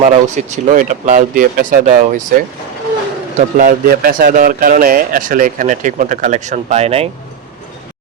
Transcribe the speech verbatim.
মারা উচিত ছিল, এটা প্লাস দিয়ে পেঁচায় দেওয়া হয়েছে। তো প্লাস দিয়ে পেঁচায় দেওয়ার কারণে আসলে এখানে ঠিকমতো কালেকশন পায় নাই।